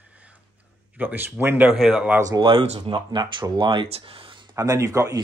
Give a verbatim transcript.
You've got this window here that allows loads of natural light. And then you've got your